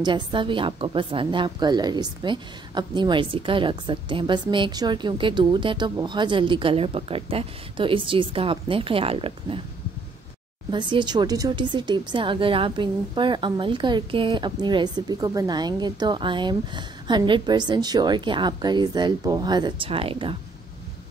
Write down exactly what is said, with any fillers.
जैसा भी आपको पसंद है आप कलर इसमें अपनी मर्ज़ी का रख सकते हैं। बस मेक श्योर क्योंकि दूध है तो बहुत जल्दी कलर पकड़ता है, तो इस चीज़ का आपने ख्याल रखना है। बस ये छोटी छोटी सी टिप्स हैं, अगर आप इन पर अमल करके अपनी रेसिपी को बनाएंगे तो I am hundred percent sure कि आपका रिज़ल्ट बहुत अच्छा आएगा।